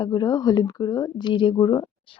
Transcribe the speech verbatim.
গুঁড়ো, হলুদ গুঁড়ো, জিরে গুঁড়ো,